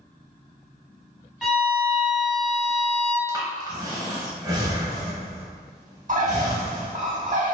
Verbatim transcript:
(no speech)